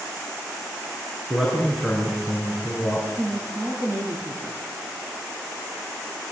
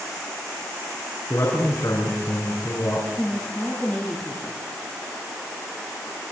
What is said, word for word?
Telepathy and charming can show up in alchemy, people.